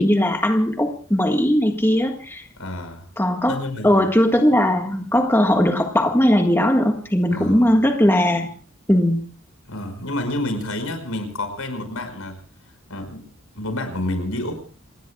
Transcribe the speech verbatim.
kiểu như là Anh, Úc, Mỹ này kia á. À, Còn ơ, có nhưng mà ờ, chưa tính là có cơ hội được học bổng hay là gì đó nữa thì mình ờ, cũng ờ, rất là ừ, ờ, nhưng mà như mình thấy nhá, mình có quen một bạn là à, một bạn của mình đi Úc